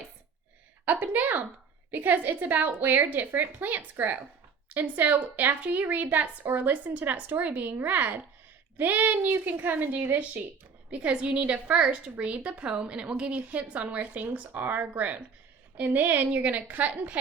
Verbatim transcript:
Up and down, because it's about where different plants grow. And so after you read that or listen to that story being read, then you can come and do this sheet, because you need to first read the poem and it will give you hints on where things are grown. And then you're going to cut and paste